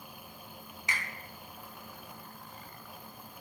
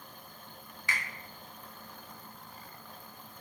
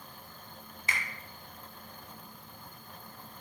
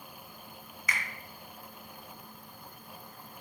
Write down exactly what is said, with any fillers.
(no speech)